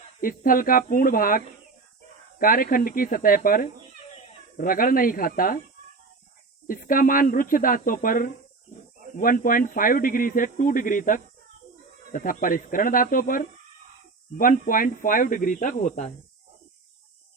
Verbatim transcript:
स्थल का पूर्ण भाग कार्यखंड की सतह पर रगड़ नहीं खाता। इसका मान रुक्ष दांतों पर एक पॉइंट पाँच डिग्री से दो डिग्री तक तथा परिष्करण दांतों पर एक पॉइंट पाँच डिग्री तक होता है।